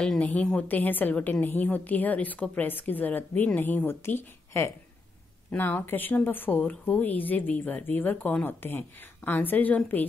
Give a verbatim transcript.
नहीं होते हैं, सलवटें नहीं होती है और इसको प्रेस की जरूरत भी नहीं होती है। Now question number four, who is a Weaver? Weaver कौन होते हैं? Answer is on page